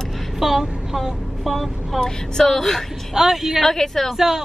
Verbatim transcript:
fall, fall, fall, fall. So, oh, you guys. Okay, so. so